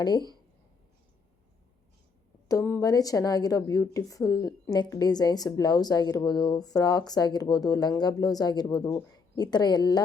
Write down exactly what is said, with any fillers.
ಮಾಡಿ ತುಂಬಾ ಚೆನ್ನಾಗಿರೋ ಬ್ಯೂಟಿಫುಲ್ ನೆಕ್ ಡಿಸೈನ್ಸ್, ಬ್ಲೌಸ್ ಆಗಿರ್ಬೋದು, ಫ್ರಾಕ್ಸ್ ಆಗಿರ್ಬೋದು, ಲಂಗ ಬ್ಲೌಸ್ ಆಗಿರ್ಬೋದು, ಈ ಥರ ಎಲ್ಲ